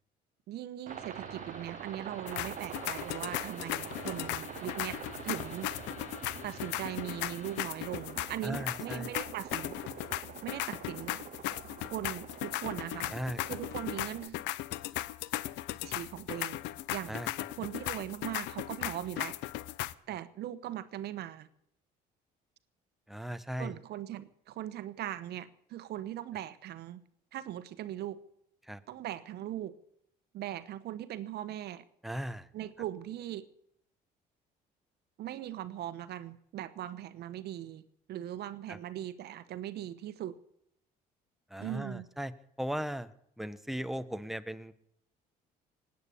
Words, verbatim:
ยิ่ง ยิ่งเศรษฐกิจยุคเนี้ย อันเนี้ยเรา เราไม่แปลกใจเลยว่า ทำไมคนยุคเนี้ยถึงตัดสินใจมี มีลูกน้อยลง อันนอี้า ใไชม่ ไม่ได้ตัดสิน ไม่ได้ตัดสินคนทุกคนนะคะ อา คคือรับ ทุกคนมีเงื่อน ชีวิตของตัวเอง อย่างอา ครับ คนที่รวยมาก ๆ เขาก็พร้อมอยู่แล้ว แต่ลูกก็มักจะไม่มา อา ใช่ ส่วนคนชั้น คนชั้นกลางเนี่ย คือคนที่ต้องแบกทั้ง ถ้าสมมุติคิดจะมีลูก ครับ ต้องแบกทั้งลูก แบกทั้งคนที่เป็นพ่อแม่ อา ในครกัลบ ุ่มที่ ไม่มีความพร้อมแล้วกัน แบบวางแผนมาไม่ดี หรือวางแผครับ นมาดี แต่อาจจะไม่ดีที่สุด อา อืม ใช่ เพราะว่าเหมือน ซีอีโอ ผมเนี่ยเป็น